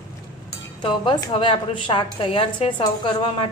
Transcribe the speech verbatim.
તો બસ હવે આપણું શાક તૈયાર છે સર્વ કરવા માટે।